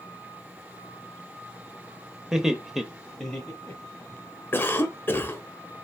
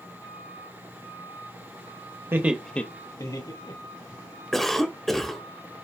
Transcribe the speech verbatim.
(no speech)